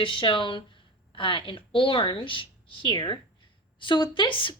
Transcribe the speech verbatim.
is shown uh, in orange here. So this